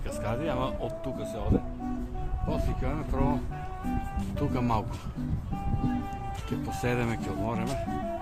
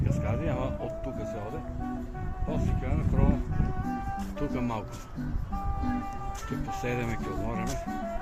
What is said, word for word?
Cascata si chiama Otto Casole, poi si chiama però Tuca Mau, che possede me che muore.